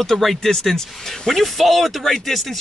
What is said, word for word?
at the right distance. When you follow at the right distance,